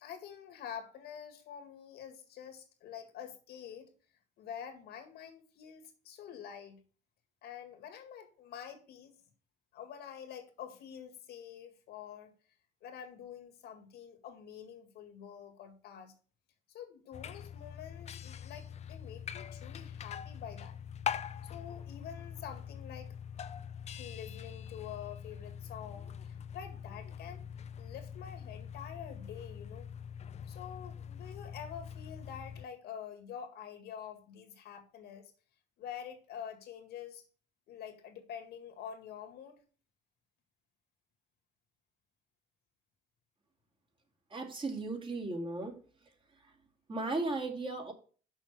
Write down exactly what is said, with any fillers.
I think happiness for me is just like a state where my mind feels so light. And when I'm at my peace, or when I like uh, feel safe, or when I'm doing something a meaningful work or task. So those moments like they make me truly happy by that. So even something like listening to a favorite song, but that can lift my entire day, you know. So do you ever feel that like uh, your idea of this happiness where it uh, changes like depending on your mood? Absolutely, you know. My idea of